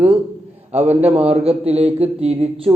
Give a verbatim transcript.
അവൻ്റെ മാർഗത്തിലേക്ക് തിരിച്ചു